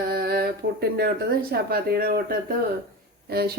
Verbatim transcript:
പുട്ടിൻ്റെ കൂട്ടത്തും ചപ്പാത്തിയുടെ കൂട്ടത്തും